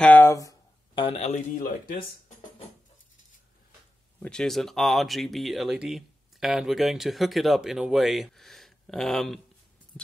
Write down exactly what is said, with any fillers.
have an L E D like this, which is an R G B L E D, and we're going to hook it up in a way. Um,